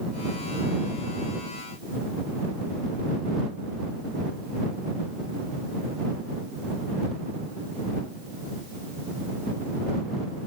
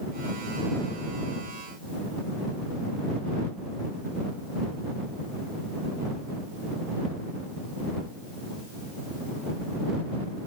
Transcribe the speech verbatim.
(no speech)